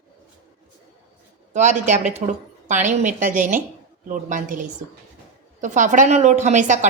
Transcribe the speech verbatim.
તો આ રીતે આપણે થોડુંક પાણી ઉમેરતા જઈને લોટ બાંધી લઈશું. તો ફાફડાનો લોટ હંમેશા